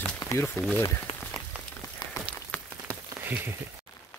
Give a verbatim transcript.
Beautiful wood.